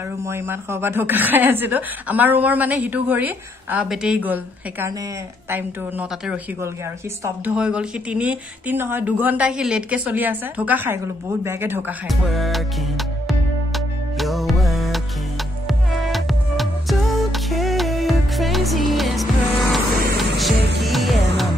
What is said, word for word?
আৰু মই ইমান খবা ধকা খাই আছিলো আমাৰ ৰুমৰ মানে হিটু ঘড়ী বেটেই গল হেকাৰণে টাইমটো নটাতে ৰখি গলগে আৰু হি স্তব্ধ হৈ গল হি তিনি তিন নহয় দুই ঘণ্টা হি লেটকে চলি আছে ধকা খাই গলো বহুত বেয়াকে ধকা খাই Crazy is perfect, shaky and I'm